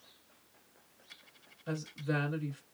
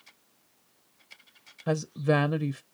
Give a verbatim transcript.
has Vanity